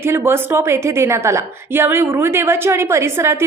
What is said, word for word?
येथील bus stop येथे देण्यात आला। यावेळी उरुळी देवाची आणि परिसरातील